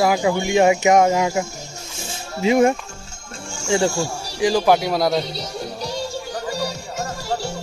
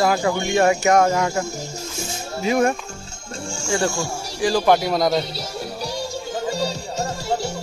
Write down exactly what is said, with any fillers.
यहाँ का हुलिया है, क्या यहाँ का व्यू है ये देखो, ये लोग पार्टी मना रहे हैं।